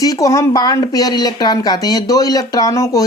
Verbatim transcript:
इसी को हम बॉन्ड पेयर इलेक्ट्रॉन कहते हैं। दो इलेक्ट्रॉनों को